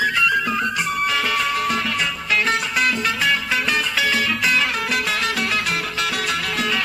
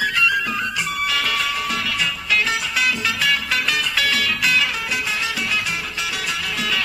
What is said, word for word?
(no speech)